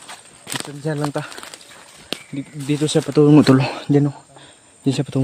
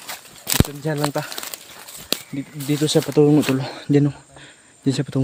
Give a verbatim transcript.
Dyan lang ta. Dito siya patulong tulong. Diyan o. Diyan siya patulong.